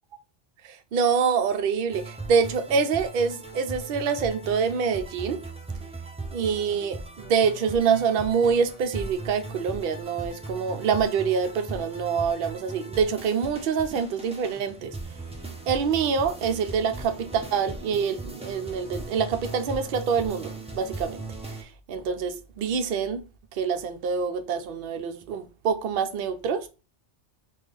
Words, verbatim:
No, horrible. De hecho, ese es, ese es el acento de Medellín y de hecho es una zona muy específica de Colombia, no es como la mayoría de personas no hablamos así. De hecho, que hay muchos acentos diferentes. El mío es el de la capital y el, el- el de- en la capital se mezcla todo el mundo, básicamente. Entonces dicen que el acento de Bogotá es uno de los un poco más neutros,